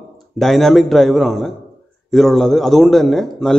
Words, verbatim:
Dynamic ഡ്രൈവറാണ് ഇതിലുള്ളത്. അതുകൊണ്ട് തന്നെ നല്ല